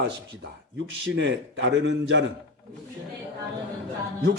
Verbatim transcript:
하십시다. 육신에 따르는 자는, 육신에 따르는 자는